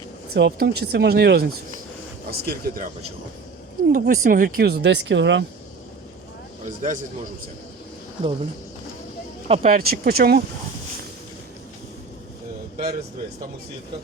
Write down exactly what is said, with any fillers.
Це оптом чи це можна і розницю? А скільки треба чого? Ну, допустимо, огірків за десять кілограм. А з десять можу все. Добре. А перчик по чому? Перець двісті, там у сітках.